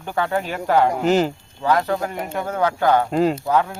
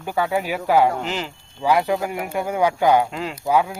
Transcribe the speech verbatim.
గుడ్డు కట్టని చేస్తా వారసోపతి వీరసోపతి వస్తా వారం